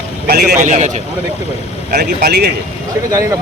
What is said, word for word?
পালিয়ে গেছে আমরা দেখতে পাই। তারা কি পালিয়ে গেছে সেটা জানি না।